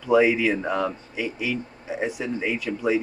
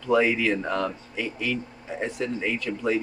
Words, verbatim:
Palladian, um, a, a, as in an ancient Palladian.